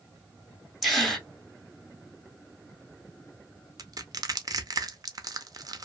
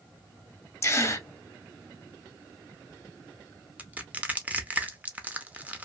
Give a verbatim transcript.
(no speech)